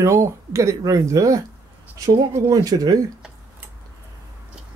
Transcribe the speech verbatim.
You know, get it round there. So what we're going to do